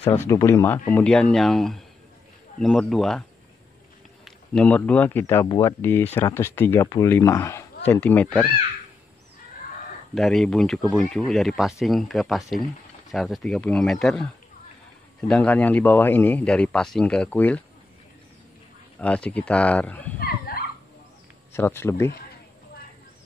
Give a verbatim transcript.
seratus dua puluh lima. Kemudian yang nomor dua, nomor dua kita buat di seratus tiga puluh lima sentimeter dari buncu ke buncu, dari passing ke passing seratus tiga puluh lima meter. Sedangkan yang di bawah ini dari passing ke kuil uh, sekitar seratus lebih.